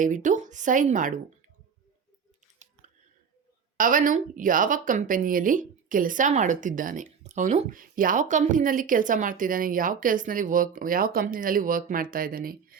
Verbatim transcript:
ದಯವಿಟ್ಟು ಸೈನ್ ಮಾಡು. ಅವನು ಯಾವ ಕಂಪನಿಯಲ್ಲಿ ಕೆಲಸ ಮಾಡುತ್ತಿದ್ದಾನೆ? ಅವನು ಯಾವ ಕಂಪ್ನಿನಲ್ಲಿ ಕೆಲಸ ಮಾಡ್ತಿದ್ದಾನೆ? ಯಾವ ಕೆಲಸದಲ್ಲಿ ವರ್ಕ್ ಯಾವ ಕಂಪ್ನಿನಲ್ಲಿ ವರ್ಕ್ ಮಾಡ್ತಾ ಇದ್ದಾನೆ?